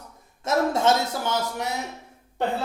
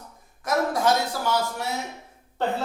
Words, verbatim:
कर्मधारय समास में